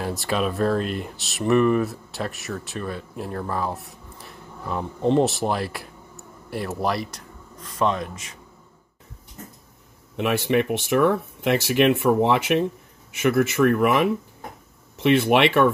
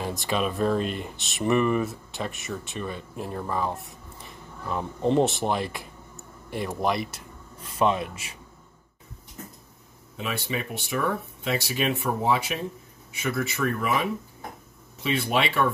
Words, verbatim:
and it's got a very smooth texture to it in your mouth, um, almost like a light fudge. The nice maple stir. Thanks again for watching Sugar Tree Run. Please like our